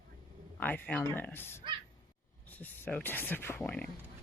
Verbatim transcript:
I found this. This is so disappointing.